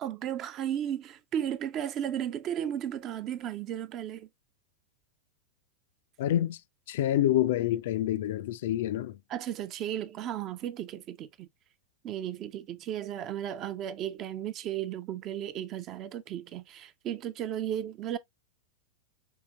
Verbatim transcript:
अबे भाई, पेड़ पे पैसे लग रहे हैं क्या तेरे? मुझे बता दे भाई जरा पहले। अरे छ- छह लोगों का एक टाइम पे एक हजार तो सही है ना। अच्छा अच्छा, छह लोग का, हाँ हाँ, फिर ठीक है, फिर ठीक है। नहीं नहीं, फिर ठीक है, छह हजार, मतलब अगर एक टाइम में छह लोगों के लिए एक हजार है तो ठीक है। फिर तो चलो ये वाला।